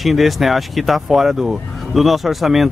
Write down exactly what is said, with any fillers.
desse, né? Acho que tá fora do, do nosso orçamento.